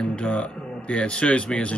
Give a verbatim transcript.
And uh, yeah, it serves me as a